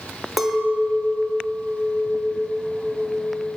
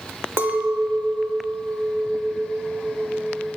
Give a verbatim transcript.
(no speech)